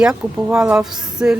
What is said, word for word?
Я купувала в селі